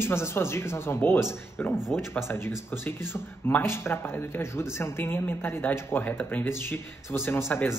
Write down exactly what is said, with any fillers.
mas as suas dicas não são boas, eu não vou te passar dicas, porque eu sei que isso mais te atrapalha do que ajuda. Você não tem nem a mentalidade correta para investir se você não sabe exatamente